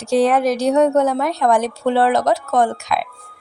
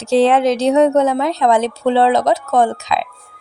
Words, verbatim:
গতিকে এয়া ৰেডি হৈ গ'ল আমাৰ শেৱালি ফুলৰ লগত কল খাৰ।